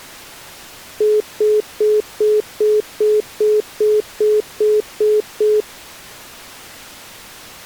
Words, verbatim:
(no speech)